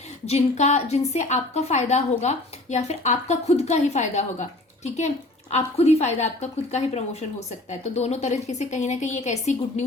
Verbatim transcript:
जिनका जिनसे आपका फायदा होगा या फिर आपका खुद का ही फायदा होगा, ठीक है, आप खुद ही फायदा, आपका खुद का ही प्रमोशन हो सकता है। तो दोनों तरीके से कहीं ना कहीं एक ऐसी गुड न्यूज